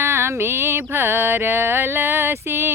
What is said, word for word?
मी भरल